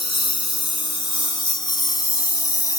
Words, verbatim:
(no speech)